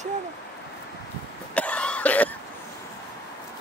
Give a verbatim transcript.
Shut up.